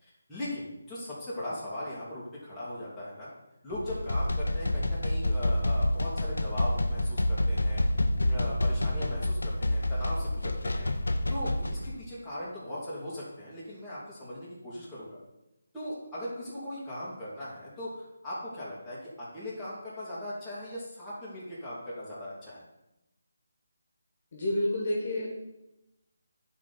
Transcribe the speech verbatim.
लेकिन जो सबसे बड़ा सवाल यहाँ पर उठ के खड़ा हो जाता है ना, लोग जब काम करते हैं कहीं न कहीं अ अ, बहुत सारे दबाव महसूस करते हैं अ, परेशानियाँ महसूस करते हैं, तनाव से गुज़रते हैं। तो इसके पीछे कारण तो बहुत सारे हो सकते हैं, लेकिन मैं आपके समझने की कोशिश करूँगा। तो अगर किसी को कोई काम करना है, तो आपको क्या लगता है कि अकेले काम करना ज़्यादा अच्छा है या साथ में मिल के काम करना ज़्यादा अच्छा है? जी, बिल्कुल देखिए